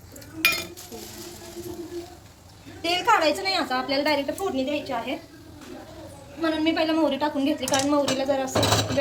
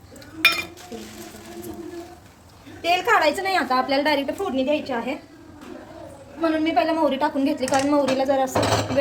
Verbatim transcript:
तेल काढायचं नाही आता, आपल्याला डायरेक्ट फोडणी द्यायची आहे. म्हणून मी पहिला मोहरी टाकून घेतली, कारण मोहरीला जरा असं